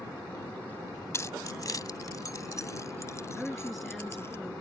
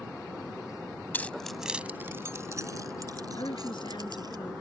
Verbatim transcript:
How do you think the answer goes?